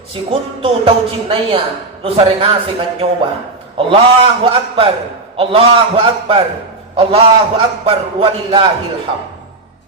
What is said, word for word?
Si kuntu tawjinaya nu sarengase ngan nyoba. Allahu akbar, Allahu akbar, Allahu akbar walillahil hamd.